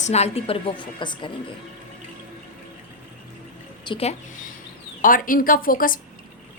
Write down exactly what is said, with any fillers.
Personality पर वो focus करेंगे, ठीक है। और इनका फोकस